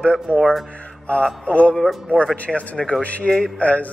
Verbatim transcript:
bit more, uh, a little bit more of a chance to negotiate as